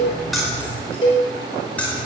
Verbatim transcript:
(no speech)